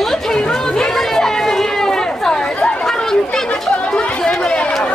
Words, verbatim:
我睇咯。